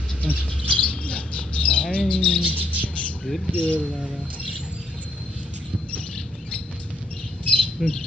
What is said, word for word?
Ay, good girl, Lara. Hmm.